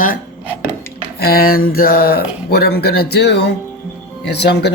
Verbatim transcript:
And uh, what I'm going to do is I'm going to